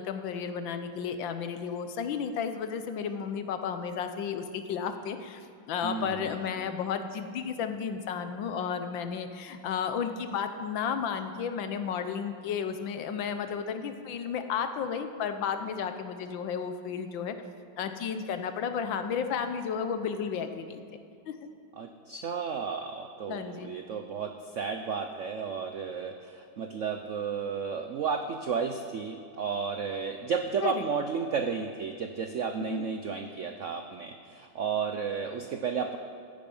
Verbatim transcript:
कम career बनाने के लिए अ, मेरे लिए वो सही नहीं था। इस वज़ह से मेरे मम्मी-पापा हमेशा से ही उसके खिलाफ थे। अ, पर हुँ। मैं बहुत ज़िद्दी किस्म की इंसान हूँ और मैंने अ, उनकी बात ना मान के मैंने मॉडलिंग के उसमें मैं मतलब होता है ना कि फ़ील्ड में आ तो गई, पर बाद में जाके मुझे जो है वो फ़ील्ड जो है अ, चेंज करना पड़ा। पर हाँ, मेरे फैमिली जो है वो बिल्कुल भी एग्री नहीं थे। अच्छा, हाँ तो जी। ये तो बहुत सैड बात है और मतलब अ, वो आपकी चॉइस थी और जब जब आप करेक्ट। मॉडलिंग कर रही थी, जब जैसे आप हुँ, हुँ। नई-नई जॉइन किया था आपने और उसके पहले आप